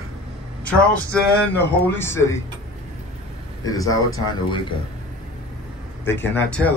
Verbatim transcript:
Charleston, the holy city. It is our time to wake up. They cannot tell